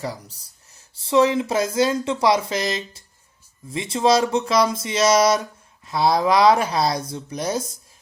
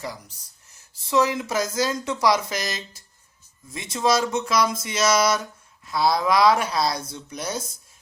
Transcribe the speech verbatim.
comes. So in present perfect, which verb comes here? Have or has plus